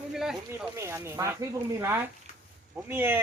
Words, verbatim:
มีอะไรผมมีผมมีอันนี้มาคือผมมีไรผมมี